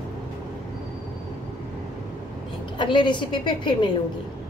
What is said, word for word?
अगले रेसिपी पे फिर मिलूंगी।